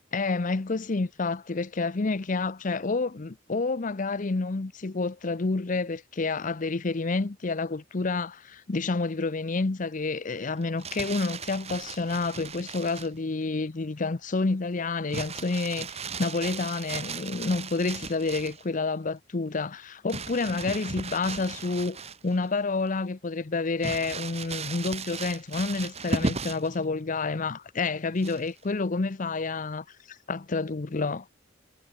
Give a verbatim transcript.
Eh, ma è così infatti, perché alla fine che ha, cioè, o, o magari non si può tradurre perché ha, ha dei riferimenti alla cultura, diciamo, di provenienza che, eh, a meno che uno non sia appassionato, in questo caso di, di- di canzoni italiane, di canzoni napoletane, eh, non potresti sapere che è quella la battuta. Oppure magari si basa su una parola che potrebbe avere un, un doppio senso, ma non necessariamente una cosa volgare, ma, eh, capito? E quello come fai a a tradurlo.